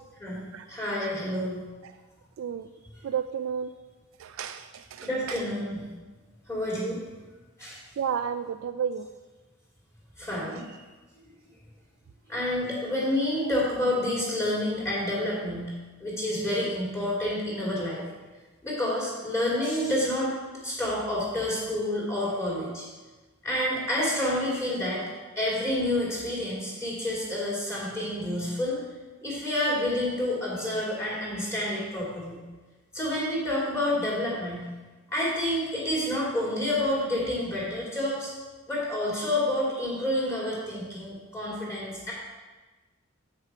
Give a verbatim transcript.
Hi, hi, hello. Mm, good afternoon. Good afternoon. How are you? Yeah, I'm good. How are you? Fine. And when we talk about this learning and development, which is very important in our life, because learning does not stop after school or college. And I strongly feel that every new experience teaches us something useful if we are willing to observe and understand it properly. So, when we talk about development, I think it is not only about getting better jobs, but also about improving our thinking, confidence,